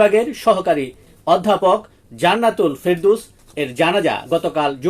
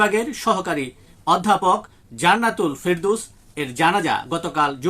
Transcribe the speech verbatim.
বিভাগের সহকারী অধ্যাপক জান্নাতুল ফেরদৌস এর জানাজা গতকাল